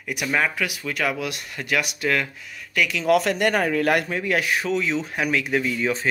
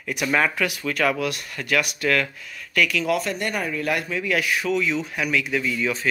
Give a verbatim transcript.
It's a mattress which I was just uh, taking off, and then I realized maybe I show you and make the video of it.